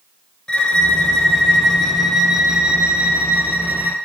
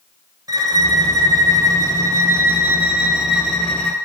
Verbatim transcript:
(no speech)